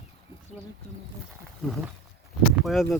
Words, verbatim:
Hı hı. Bayağı da